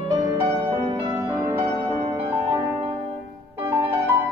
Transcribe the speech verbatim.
(no speech)